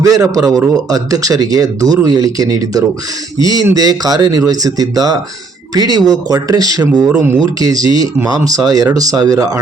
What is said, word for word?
ಕುಬೇರಪ್ಪರವರು ಅಧ್ಯಕ್ಷರಿಗೆ ದೂರು ಹೇಳಿಕೆ ನೀಡಿದ್ದರು. ಈ ಹಿಂದೆ ಕಾರ್ಯನಿರ್ವಹಿಸುತ್ತಿದ್ದ ಪಿ ಡಿ ಒ ಕೊಟ್ರೇಶ್ ಎಂಬುವರು ಮೂರು ಕೆ ಜಿ ಮಾಂಸ ಎರಡು ಸಾವಿರ